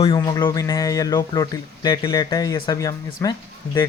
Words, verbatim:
haemoglobin है या low platelet है, ये सभी हम इसमें देख